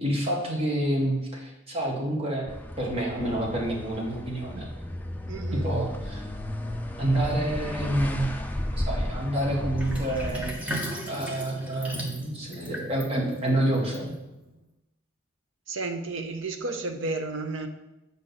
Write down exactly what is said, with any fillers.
Il fatto che, mhmm, sai comunque per me, almeno per me, una mia opinione, Mh-mh. tipo andare mhmm, sai, andare comunque, ehm, se è è è noioso. Senti, il discorso è vero, non